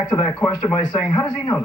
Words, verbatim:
to that question by saying, how does he know